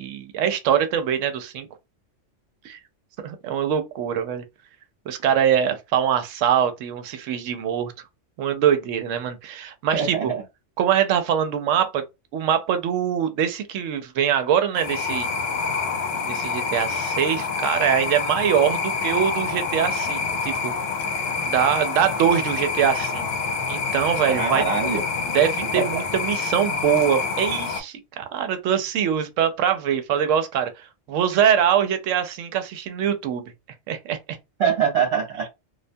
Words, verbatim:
E a história também, né, do cinco é uma loucura, velho. Os caras é, fazem um assalto e um se finge de morto. Uma doideira, né, mano? Mas, tipo, como a gente tava falando do mapa, o mapa do desse que vem agora, né, desse, desse G T A seis, cara, ainda é maior do que o do G T A cinco. Tipo, dá, dá dois do G T A cinco. Então, velho, vai, deve ter muita missão boa. Ixi, cara, eu tô ansioso pra, pra ver. Fazer igual os caras. Vou zerar o G T A cinco assistindo no YouTube.